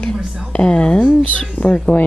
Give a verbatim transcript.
and we're going